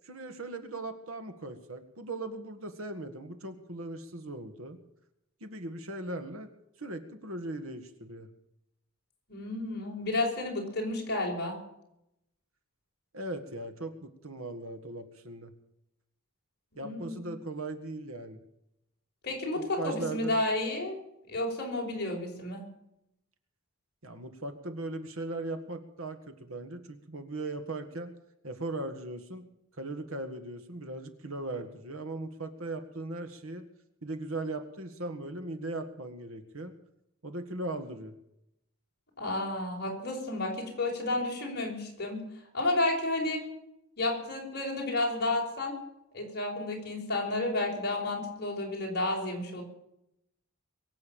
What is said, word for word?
Şuraya şöyle bir dolap daha mı koysak? Bu dolabı burada sevmedim. Bu çok kullanışsız oldu. Gibi gibi şeylerle sürekli projeyi değiştiriyor. Hmm, biraz seni bıktırmış galiba. Evet ya, çok bıktım vallahi dolap işinden. Yapması da Hmm. kolay değil yani. Peki İlk mutfak hobisi mi başlarda daha iyi yoksa mobilya hobisi mi? ya mutfakta böyle bir şeyler yapmak daha kötü bence. Çünkü mobilya yaparken efor harcıyorsun, kalori kaybediyorsun, birazcık kilo verdiriyor. Ama mutfakta yaptığın her şeyi bir de güzel yaptıysan böyle mideye atman gerekiyor. O da kilo aldırıyor. Aa, haklısın bak hiç bu açıdan düşünmemiştim. Ama belki hani yaptıklarını biraz dağıtsan etrafındaki insanlara belki daha mantıklı olabilir, daha az yemiş ol.